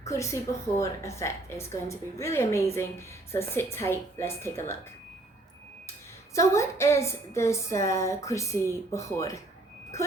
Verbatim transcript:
Cur Super Chor effect is going to be really amazing, so sit tight, let's take a look. So what is this uh, Cursi Bachor?